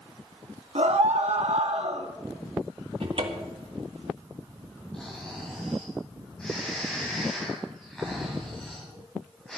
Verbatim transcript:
(no speech)